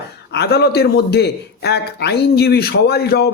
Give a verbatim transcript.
আদালতের মধ্যে এক আইনজীবী সওয়াল জবাব